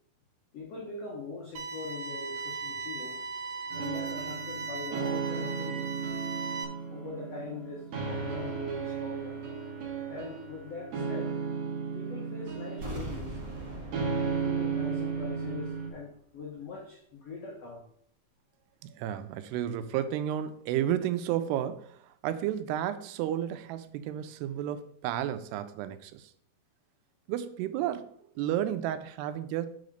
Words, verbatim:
People become more secure in their discussion decisions and less affected by the outside opinions. Over the time, this becomes stronger. And with that said, people face life changes, high surprises, and with much greater calm. Yeah, actually, reflecting on everything so far, I feel that solid has become a symbol of balance rather than excess. Because people are learning that having just